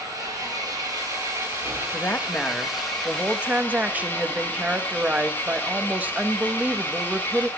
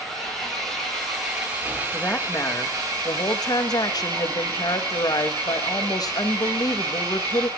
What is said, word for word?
For that matter, the whole transaction had been characterized by almost unbelievable rapidity.